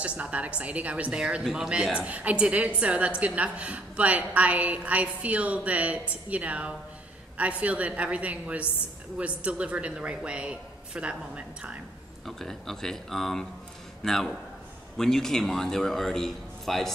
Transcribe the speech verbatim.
just not that exciting. I was there in the moment. Yeah. I did it, so that's good enough. But I I feel that, you know, I feel that everything was was delivered in the right way for that moment in time. Okay, okay. Um, now, when you came on, there were already five